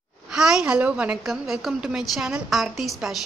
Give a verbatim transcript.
Hi, hello, vanakkam. Welcome to my channel Aarthi's Passion.